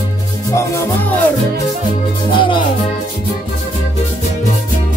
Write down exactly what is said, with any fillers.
Con amor, Sara.